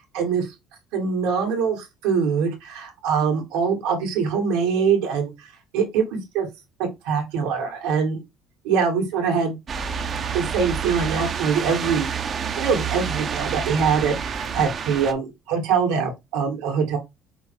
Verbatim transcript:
and this phenomenal food, um, all obviously homemade, and it it was just spectacular, and yeah, we sorta had the same feeling actually every really every night that we had it at the, um, hotel there, um, a hotel